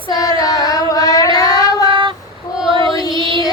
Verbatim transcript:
सरवळवा